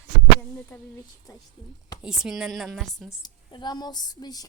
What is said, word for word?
Ben de tabii Beşiktaşlıyım. İsminden de anlarsınız. Ramos Beşiktaş.